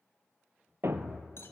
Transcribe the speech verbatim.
(no speech)